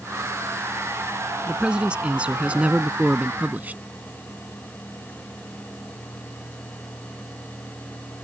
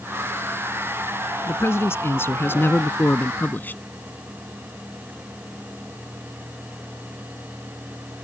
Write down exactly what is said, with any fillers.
The President's answer has never before been published.